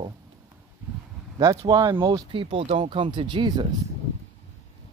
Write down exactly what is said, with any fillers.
That's why most people don't come to Jesus.